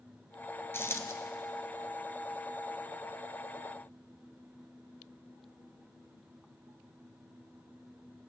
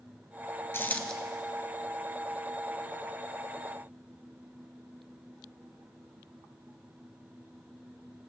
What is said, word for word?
(no speech)